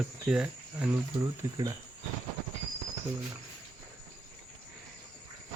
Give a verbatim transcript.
ते आहे आणि गुरु तिकडं.